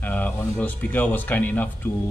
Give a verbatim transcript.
Uh, Honorable Speaker was kind enough to